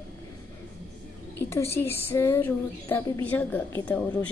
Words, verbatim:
Itu sih seru, tapi bisa gak kita urusin?